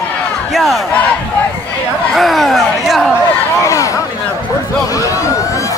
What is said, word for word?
Ja! Ja!